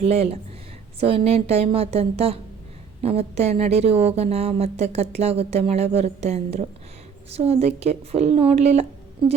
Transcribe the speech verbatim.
ಇರಲೇ ಇಲ್ಲ. ಸೊ ಇನ್ನೇನು ಟೈಮ್ ಆತಂತ ನಾ ಮತ್ತೆ ನಡೀರಿ ಹೋಗೋಣ, ಮತ್ತೆ ಕತ್ಲಾಗುತ್ತೆ, ಮಳೆ ಬರುತ್ತೆ ಅಂದರು. ಸೊ ಅದಕ್ಕೆ ಫುಲ್ ನೋಡಲಿಲ್ಲ.